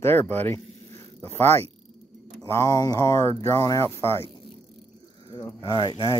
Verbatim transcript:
There, buddy. The fight. Long, hard, drawn out fight. All right, now